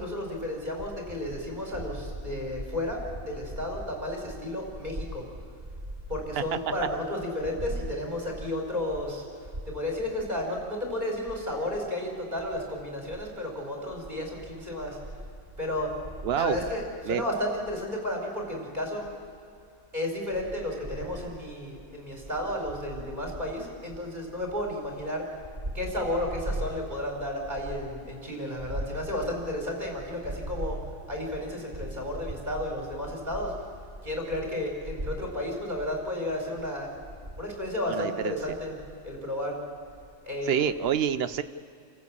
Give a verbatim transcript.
Nosotros los diferenciamos de que les decimos a los de fuera del estado tamales estilo México, porque son para nosotros diferentes y tenemos aquí otros, te podría decir, esta, no, no te podría decir los sabores que hay en total o las combinaciones, pero como otros diez o quince más. Pero wow, la verdad es que suena bastante interesante para mí porque en mi caso es diferente los que tenemos en mi, en mi estado a los del demás país, entonces no me puedo ni imaginar qué sabor o qué sazón le podrán dar ahí en, en Chile, la verdad. Se me hace bastante interesante, imagino que así como hay diferencias entre el sabor de mi estado y los demás estados, quiero creer que entre otro país, pues la verdad puede llegar a ser una, una experiencia bastante interesante el, el probar. Eh, sí, oye, y no sé,